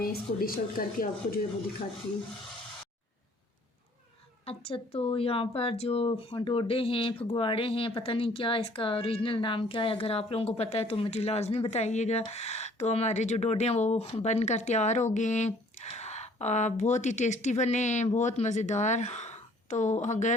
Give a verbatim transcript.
मैं इसको dish out करके आपको जो है वो दिखाती हूँ। अच्छा, तो यहाँ पर जो डोडे हैं, फगवाड़े हैं, पता नहीं क्या इसका ओरिजिनल नाम क्या है, अगर आप लोगों को पता है तो मुझे लाजमी बताइएगा। तो हमारे जो डोडे हैं वो बनकर तैयार हो गए हैं, बहुत ही टेस्टी बने हैं, बहुत मज़ेदार। तो अगर